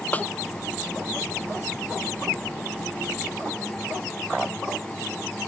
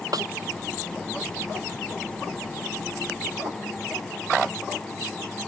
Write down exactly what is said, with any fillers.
(no speech)